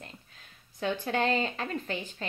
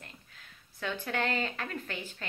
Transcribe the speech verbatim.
So today I've been face painting